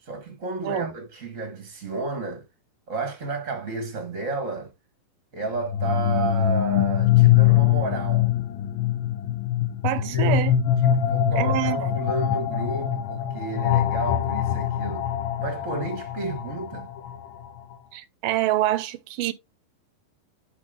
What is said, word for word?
Só que quando É. ela te adiciona, eu acho que na cabeça dela, ela tá te dando uma moral, Pode entendeu? ser. Tipo, vou colocar o É, fulano no grupo porque ele é legal, por isso e aquilo. Mas, pô, nem te pergunta. é, eu acho que